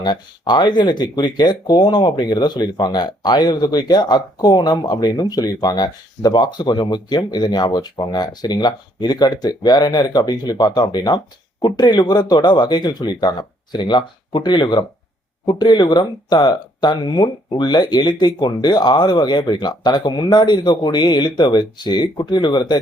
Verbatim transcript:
ஆயுத எழுத்தை குறிக்க கோணம் அப்படிங்கிறத சொல்லியிருப்பாங்க. ஆயுத எழுத்தை குறிக்க அக்கோணம் அப்படின்னு சொல்லியிருப்பாங்க. இந்த பாக்ஸ் கொஞ்சம் முக்கியம், இதை ஞாபகம் வச்சுக்கோங்க. சரிங்களா? இதுக்கு அடுத்து வேற என்ன இருக்கு அப்படின்னு சொல்லி பார்த்தோம் அப்படின்னா குற்றியலுகரத்தோட வகைகள் சொல்லியிருக்காங்க. சரிங்களா? குற்றியலுகரம் குற்றியலுகரம் த தன் முன் உள்ள எழுத்தை கொண்டு ஆறு வகையா பிரிக்கலாம். தனக்கு முன்னாடி இருக்கக்கூடிய எழுத்தை வச்சு குற்றியலுகரத்தை